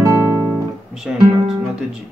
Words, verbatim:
میشه این نوت نوت جی.